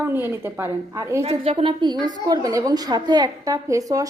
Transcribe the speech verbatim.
নিয়ে নিতে পারেন। আর এই যে যখন আপনি ইউজ করবেন এবং সাথে একটা ফেস ওয়াশ